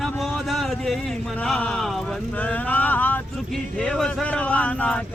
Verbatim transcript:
बोध देई म्हणा वंदना चुकी ठेव सर्वांना